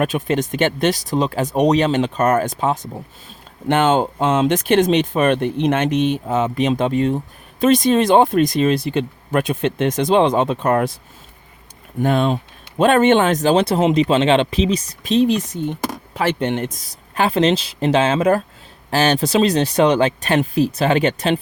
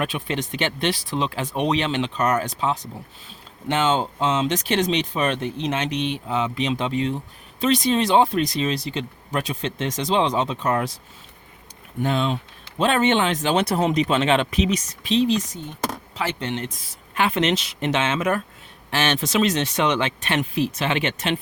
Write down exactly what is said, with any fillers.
retrofit is to get this to look as O E M in the car as possible. Now, um, this kit is made for the E ninety, uh, B M W three series, all three series. You could retrofit this as well as other cars. Now, what I realized is I went to Home Depot and I got a P V C pipe in. It's half an inch in diameter, and for some reason they sell it like ten feet. So I had to get ten